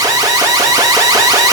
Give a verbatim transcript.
(no speech)